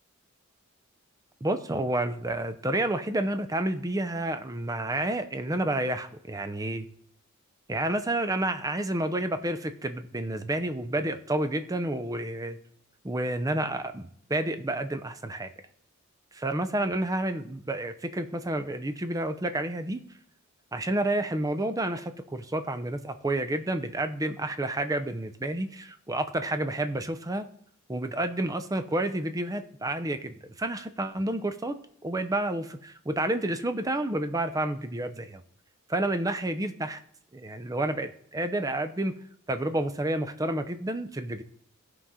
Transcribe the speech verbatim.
بُص، هو ال الطريقة الوحيدة اللي أنا باتعامل بيها معاه إن أنا باريّحه، يعني إيه؟ يعني مثلًا أنا عايز الموضوع يبقى perfect ب بالنسبة لي وبادئ قوي جدًا و وإن أنا بادئ باقدّم أحسن حاجة، فمثلًا أنا هاعمل ب فكرة مثلًا الYouTube اللي أنا قُلت لك عليها دي، عشان أريّح الموضوع ده أنا خدت كورسات عند ناس أقويا جدًا بتقدّم أحلى حاجة بالنسبة لي، وأكتر حاجة باحب أشوفها، وبتقدّم أصلًا quality فيديوهات عالية جدًا، فأنا خدت عندهم كورسات وبقيت بقى وف واتعلمت الأسلوب بتاعهم وبقيت باعرف أعمل فيديوهات زيّهم، فأنا من الناحية دي ارتحت، يعني اللي هو أنا بقيت قادر أقدّم تجربة بصرية محترمة جدًا في الفيديو.